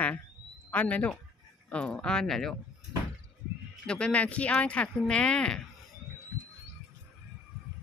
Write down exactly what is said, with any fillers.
ค่ะอ้อนไหมลูกโอ้อ้อนเหรอลูกหนูเป็นแมวขี้อ้อนค่ะคุณแม่